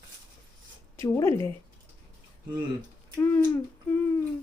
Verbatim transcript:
ചൂടല്ലേ?